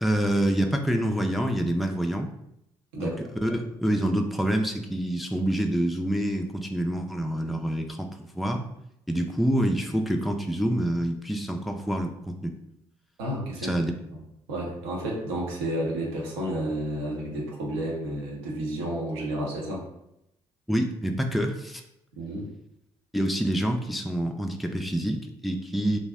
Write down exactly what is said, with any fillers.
Euh, Il n'y a pas que les non-voyants, il y a des malvoyants. Donc D'accord. eux, eux, ils ont d'autres problèmes, c'est qu'ils sont obligés de zoomer continuellement leur, leur écran pour voir. Et du coup, il faut que quand tu zoomes, euh, ils puissent encore voir le contenu. Ah, ok, c'est Ça, dé- intéressant. Ouais, en fait, donc c'est avec des personnes euh, avec des problèmes euh, de vision en général, c'est ça? oui, mais pas que. Mhm. Il y a aussi les gens qui sont handicapés physiques et qui